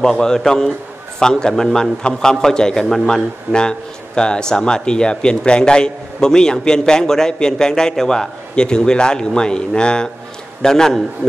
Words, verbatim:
บอกว่าเออต้องฟังกันมันๆทำความเข้าใจกันมันๆนะก็สามารถที่จะเปลี่ยนแปลงได้บ่มีอย่างเปลี่ยนแปลงบ่ได้เปลี่ยนแปลงได้แต่ว่าจะถึงเวลาหรือไม่นะดังนั้น